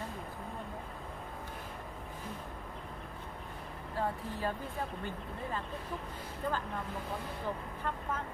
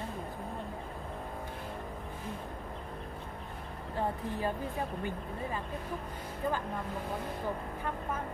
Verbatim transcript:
À, thì uh, video của mình đến đây là kết thúc. Các bạn nào mà có nhu cầu tham quan